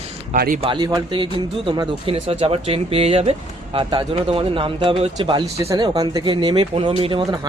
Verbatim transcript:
আর এই বালি হল থেকে কিন্তু তোমরা দক্ষিণেশ্বর যাবার ট্রেন পেয়ে যাবে। আর তার জন্য তোমাদের নামতে হবে হচ্ছে বালি স্টেশনে, ওখান থেকে নেমে পনেরো মিনিটের মতন